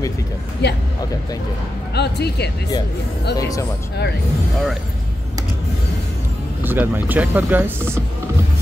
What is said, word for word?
Ticket. Yeah. Okay, thank you. Oh, ticket. Yeah. yeah. Okay. Thanks so much. All right. All right. Just got my jackpot, guys.